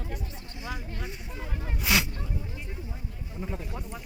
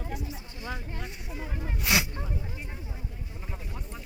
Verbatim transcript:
One o'clock.